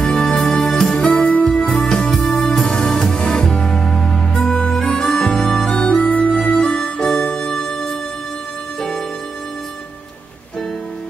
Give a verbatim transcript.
(no speech)